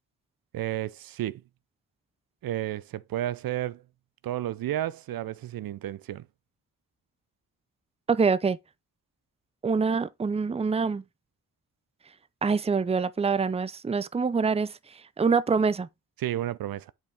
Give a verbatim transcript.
Eh, sí, eh, se puede hacer todos los días, a veces sin intención. Ok, ok. Una, un- una, ay, se me olvidó la palabra, no es, no es como jurar, es una promesa. Sí, una promesa.